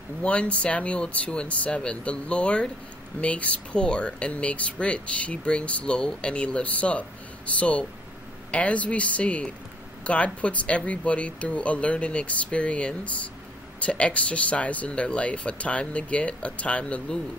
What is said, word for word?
First Samuel two and seven. The Lord makes poor and makes rich. He brings low and he lifts up. So, as we see, God puts everybody through a learning experience to exercise in their life, a time to get, a time to lose.